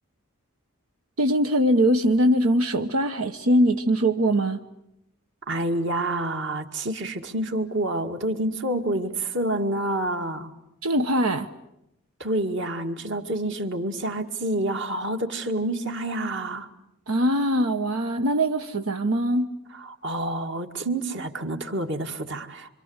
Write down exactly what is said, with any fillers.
最近特别流行的那种手抓海鲜，你听说过吗？哎呀，岂止是听说过，我都已经做过一次了呢。这么快？对呀，你知道最近是龙虾季，要好好的吃龙虾呀。啊，哇，那那个复杂吗？哦，听起来可能特别的复杂，